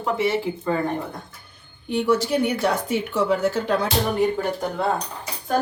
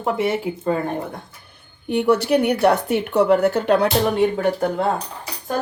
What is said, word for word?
ಸ್ವಲ್ಪ ಬೇಯಕ್ಕೆ ಇಟ್ಬಿಡೋಣ. ಇವಾಗ ಈ ಗೊಜ್ಜಿಗೆ ನೀರು ಜಾಸ್ತಿ ಇಟ್ಕೋಬಾರ್ದು, ಯಾಕಂದ್ರೆ ಟೊಮೆಟೊలో ನೀರು ಬಿಡುತ್ತಲ್ವಾ. ಸ್ವಲ್ಪ